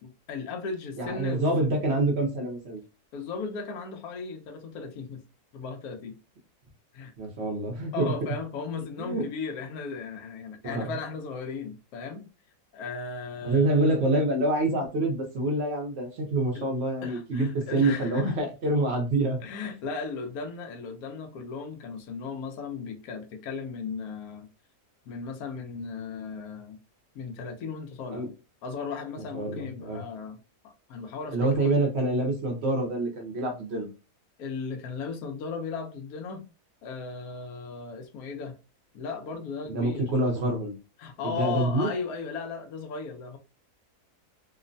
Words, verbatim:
الافريج يعني السن. الضابط ده كان عنده كام سنة مثلا؟ الضابط ده كان عنده حوالي تلاتة وتلاتين مثلا اربعة وتلاتين. ما شاء الله. اه فاهم، فهم سنهم كبير، احنا يعني احنا اه. فعلا احنا صغيرين فاهم. عشان كده بقول لك آه... والله، يبقى اللي هو عايز اعترض بس بقول لا يا عم، ده شكله ما شاء الله يعني كبير في السن، فاللي هو احترمه وعديها. لا اللي قدامنا اللي قدامنا كلهم كانوا سنهم مثلا بيك- بتتكلم من آه، من مثلا من آه، من تلاتين وانت طالع. اصغر واحد ما مثلا شاء ممكن الله يبقى، اه. انا بحاول اللي هو افتكره. تقريبا كان لابس نظارة، ده اللي كان بيلعب ضدنا. اللي كان لابس نظارة بيلعب ضدنا، آه اسمه ايه ده؟ لا برضو ده ده ممكن كبير. يكون اصغرهم. ده ده اه اه كبير. ايوه ايوه، لا لا ده صغير ده اهو.